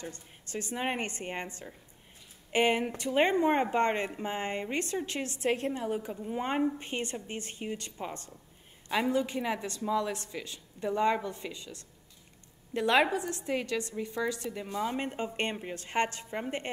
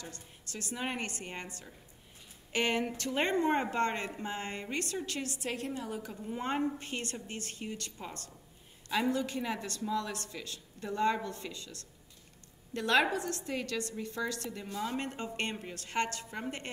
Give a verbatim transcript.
So it's not an easy answer. And to learn more about it, my research is taking a look at one piece of this huge puzzle. I'm looking at the smallest fish, the larval fishes. The larval stages refers to the moment of embryos hatched from the egg